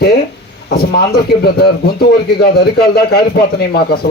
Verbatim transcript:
అంటే అసలు మా అందరికీ బ్రదర్ గొంతు వరకు కాదు, అరికాల దాకా కాలిపోతున్నాయి మాకు అసలు.